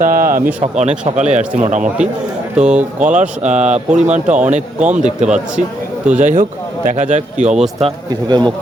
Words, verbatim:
আমি অনেক সকালে আসছি মোটামুটি, তো কলার পরিমাণটা অনেক কম দেখতে পাচ্ছি। তো যাই হোক, দেখা যাক কি অবস্থা কৃষকের মুখ